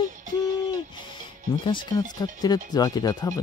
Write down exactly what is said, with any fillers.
昔から使ってるってわけでは多分